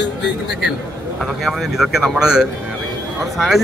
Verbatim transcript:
അതൊക്കെ ഞാൻ പറഞ്ഞു. ഇതൊക്കെ നമ്മള് സാഹചര്യം